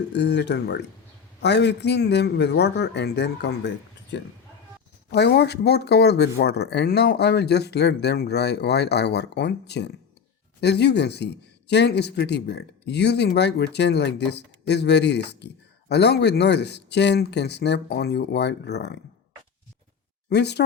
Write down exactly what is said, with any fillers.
little muddy. I will clean them with water and then come back to Jen. I washed both covers with water and now I will just let them dry while I work on Chen. As you can see, Chen is pretty bad. Using bike with Chen like this is very risky. Along with noises, Chen can snap on you while driving. We'll start